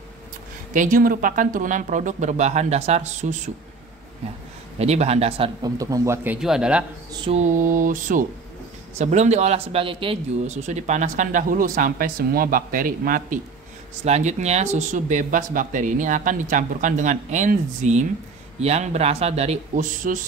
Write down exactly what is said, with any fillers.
Keju merupakan turunan produk berbahan dasar susu. Ya. Jadi bahan dasar untuk membuat keju adalah susu. Sebelum diolah sebagai keju, susu dipanaskan dahulu sampai semua bakteri mati. Selanjutnya, susu bebas bakteri ini akan dicampurkan dengan enzim yang berasal dari usus